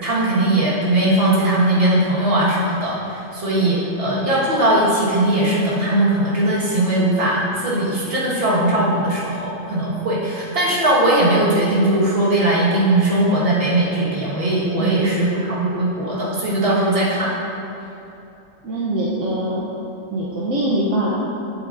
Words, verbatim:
他们肯定也不愿意放弃他们那边的朋友啊什么的，所以呃，要住到一起，肯定也是等他们可能真的行为无法自理，真的需要人照顾的时候可能会。但是呢，我也没有决定，就是说未来一定生活在北美这边，我也我也是考虑回国的，所以就到时候再看。那你的你的另一半